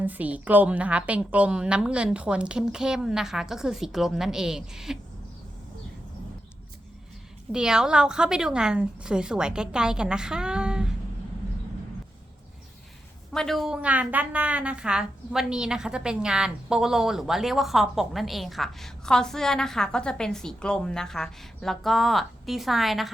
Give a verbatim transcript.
สีกลมนะคะเป็นกลมน้ำเงินโทนเข้มๆนะคะก็คือสีกลมนั่นเองเดี๋ยวเราเข้าไปดูงานสวยๆใกล้ๆกันนะคะมาดูงานด้านหน้านะคะวันนี้นะคะจะเป็นงานโปโลหรือว่าเรียกว่าคอปกนั่นเองค่ะคอเสื้อนะคะก็จะเป็นสีกลมนะคะแล้วก็ดีไซน์นะคะ